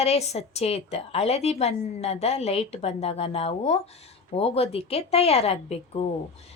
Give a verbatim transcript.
ಅರೆ ಸಚೇತ್, ಹಳದಿ ಬಣ್ಣದ ಲೈಟ್ ಬಂದಾಗ ನಾವು ಹೋಗೋದಕ್ಕೆ ತಯಾರಾಗಬೇಕು.